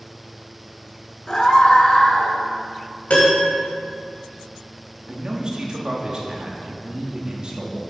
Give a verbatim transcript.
I noticed you took off his hat and leaned against the wall.